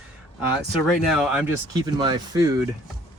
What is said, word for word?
Uh, so right now I'm just keeping my food